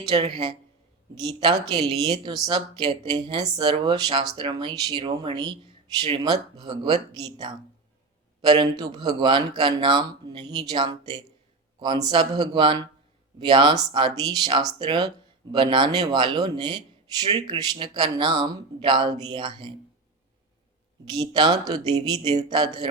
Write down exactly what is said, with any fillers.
है। गीता के लिए तो सब कहते हैं सर्वशास्त्रमयी शिरोमणि श्रीमद् भगवत गीता, परंतु भगवान का नाम नहीं जानते। कौन सा भगवान? व्यास आदि शास्त्र बनाने वालों ने श्री कृष्ण का नाम डाल दिया है। गीता तो देवी देवता धर्म